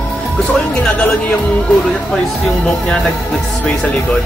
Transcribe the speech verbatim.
Gusto ko yung ginagalaw niya yung ulo niya, tapos yung buhok niya nag-sway sa likod.